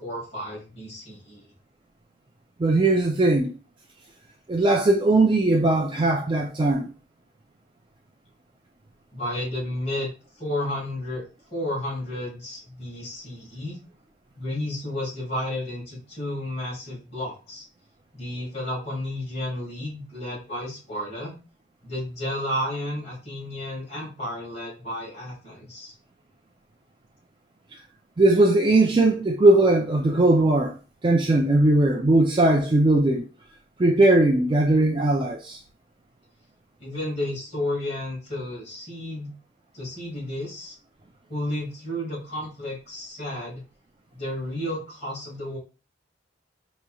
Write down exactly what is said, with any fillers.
four or five B C E. But here's the thing, it lasted only about half that time. By the mid four hundreds B C E, Greece was divided into two massive blocks: the Peloponnesian League, led by Sparta, the Delian Athenian Empire, led by Athens. This was the ancient equivalent of the Cold War. Tension everywhere, both sides rebuilding, preparing, gathering allies. Even the historian Thucydides, who lived through the conflict, said the real cause of the war